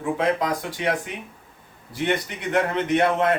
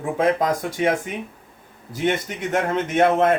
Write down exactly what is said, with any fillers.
रुपये पाँच सौ छियासी। जीएसटी की दर हमें दिया हुआ है